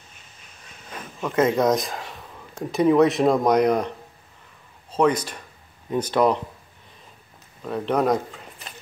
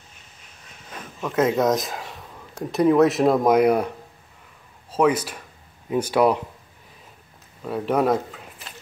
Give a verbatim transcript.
Okay guys, continuation of my uh, hoist install. What I've done, I've